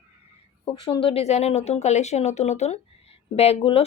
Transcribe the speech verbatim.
খুব সুন্দর ডিজাইনের নতুন কালেকশন, নতুন নতুন ব্যাগগুলো